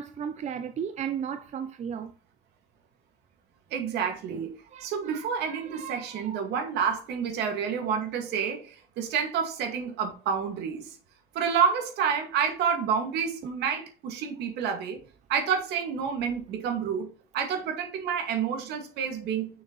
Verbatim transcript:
from clarity and not from fear. Exactly. So before ending the session, the one last thing which I really wanted to say, the strength of setting up boundaries. For the longest time, I thought boundaries meant pushing people away. I thought saying no meant become rude. I thought protecting my emotional space being